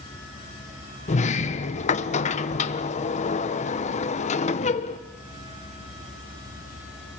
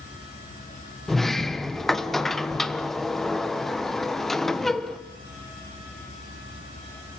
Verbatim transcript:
(no speech)